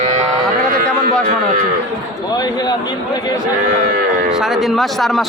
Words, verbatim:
আপনার কাছে কেমন বয়স মনে হচ্ছে? সাড়ে তিন মাস চার মাস